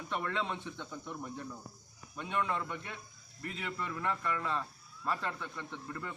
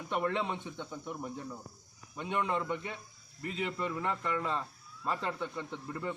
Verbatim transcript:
ಅಂತ ಒಳ್ಳೆ ಮನಸ್ಸಿರ್ತಕ್ಕಂಥವ್ರು ಮಂಜಣ್ಣವರು. ಮಂಜಣ್ಣವ್ರ ಬಗ್ಗೆ ಬಿ ಜೆ ಪಿಯವ್ರು ವಿನಾಕಾರಣ ಮಾತಾಡ್ತಕ್ಕಂಥದ್ದು ಬಿಡಬೇಕು.